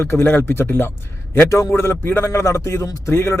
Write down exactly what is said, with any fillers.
ക്ക് വില കൽപ്പിച്ചിട്ടില്ല. ഏറ്റവും കൂടുതൽ പീഡനങ്ങൾ നടത്തിയതും സ്ത്രീകളുടെ